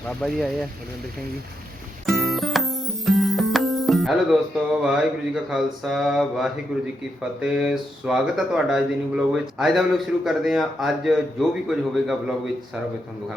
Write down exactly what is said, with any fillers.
ਬਾਬਾ ਜੀ ਆਏ ਆ ਬਲਵਿੰਦਰ ਸਿੰਘ ਜੀ। ਹੈਲੋ ਦੋਸਤੋ, ਵਾਹਿਗੁਰੂ ਜੀ ਕਾ ਖਾਲਸਾ ਵਾਹਿਗੁਰੂ ਜੀ ਕੀ ਫਤਿਹ। ਸਵਾਗਤ ਹੈ ਤੁਹਾਡਾ ਅੱਜ ਦੇ ਨਿਊ ਵਲੌਗ ਵਿੱਚ। ਅੱਜ ਦਾ ਵਲੌਗ ਸ਼ੁਰੂ ਕਰਦੇ ਹਾਂ। ਅੱਜ ਜੋ ਵੀ ਕੁਝ ਹੋਵੇਗਾ ਵਲੌਗ ਵਿੱਚ ਸਾਰਾ ਕੁਝ ਤੁਹਾਨੂੰ